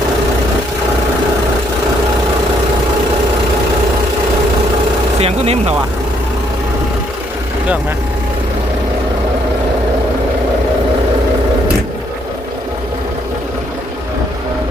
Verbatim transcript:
เสียงตัวนี้มันเหรอวะเรื่องไหม